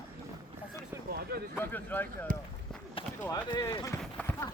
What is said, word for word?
소리 소리 더 와줘야 돼. 그 앞에 들어갈게요. 소리 더 와야 돼.